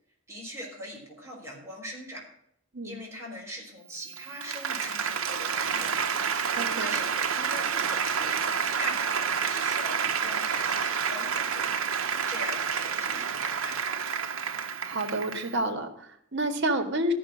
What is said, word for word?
的确可以不靠阳光生长，因为它们是从其他生物基地获得能量，通过水的基本运转大脑这样的。好的，我知道了。那像温